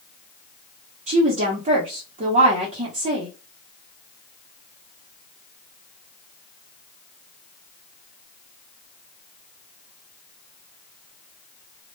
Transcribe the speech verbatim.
She was down first, though why I can't say.